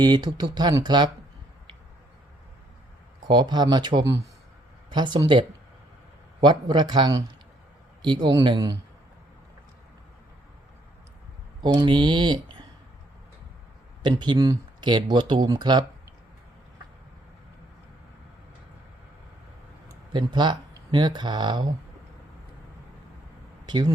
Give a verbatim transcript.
ทุกทุกท่านครับขอพามาชมพระสมเด็จวัดระฆังอีกองค์หนึ่งองค์นี้เป็นพิมพ์เกศบัวตูมครับเป็นพระเนื้อขาวผิว